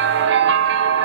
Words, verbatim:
(no speech)